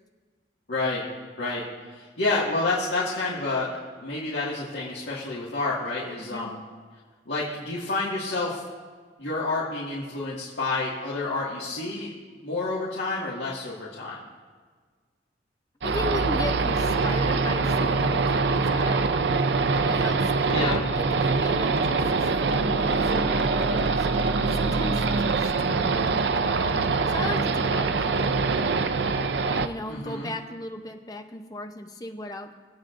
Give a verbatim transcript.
Right, right. Yeah, well, that's that's kind of a maybe that is a thing, especially with art, right? Is, um, like, do you find yourself your art being influenced by other art you see more over time or less over time? I think we can get inspired by the same patterns, but because Yeah. I get the creative juices flowing through my veins, sometimes you just so I like to take it in, you know, go back Mhm. a little bit back and forth and see what out